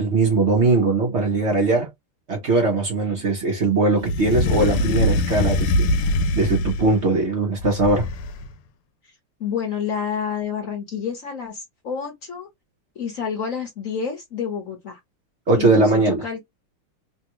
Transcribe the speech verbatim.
el mismo domingo, ¿no? Para llegar allá. ¿A qué hora más o menos es, es el vuelo que tienes o la primera escala desde, desde tu punto de donde estás ahora? Bueno, la de Barranquilla es a las ocho y salgo a las diez de Bogotá. Ocho de la Entonces yo mañana. cal